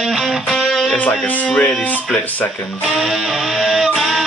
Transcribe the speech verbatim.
It's like a really split second.